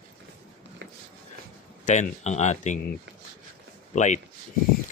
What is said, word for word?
ten ang ating flight.